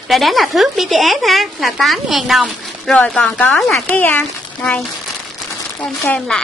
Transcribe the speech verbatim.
Rồi đến là thước bê tê ét ha, là tám ngàn đồng. Rồi còn có là cái đây, cho em xem lại.